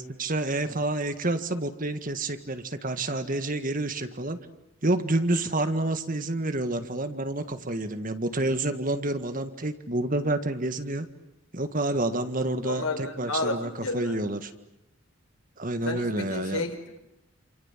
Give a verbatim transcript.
Sıçra E falan E Q atsa bot lane'i kesecekler. İşte karşı A D C'ye geri düşecek falan. Yok dümdüz farmlamasına izin veriyorlar falan. Ben ona kafayı yedim ya. Bota yazıyorum. Ulan diyorum adam tek burada zaten geziniyor. Yok abi adamlar orada Onlar tek ne başlarına arasın kafayı gezer. yiyorlar. Aynen Sen hiç öyle peki ya. Ya şeye gittin